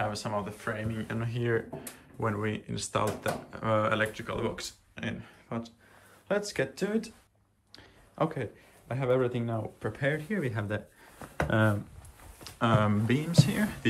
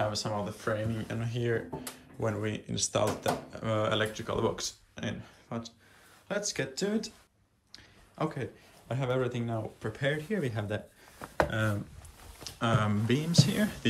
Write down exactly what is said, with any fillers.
have some of the framing in here when we installed the uh, electrical box in. But let's get to it. Okay, I have everything now prepared here. We have the um, um, beams here.